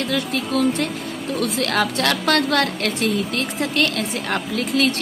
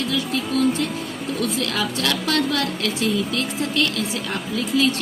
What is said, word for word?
दृष्टिकोण से, तो उसे आप चार पांच बार ऐसे ही देख सके, ऐसे आप लिख लीजिए।